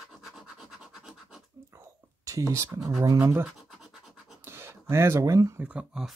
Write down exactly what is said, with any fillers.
T spent the wrong number. There's a win. We've got our